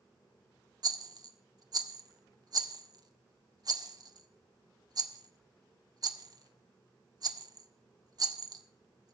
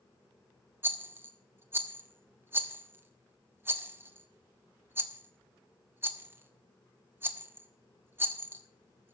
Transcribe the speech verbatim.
(no speech)